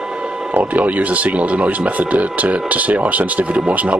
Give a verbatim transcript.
or, or use the signal to noise method to, to, to say how sensitive it was and how